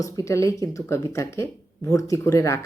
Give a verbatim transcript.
হসপিটালেই কিন্তু কবিতাকে ভর্তি করে রাখা